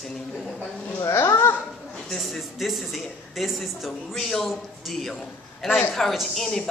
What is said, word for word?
Well, this is this is it. This is the real deal, and I encourage anybody.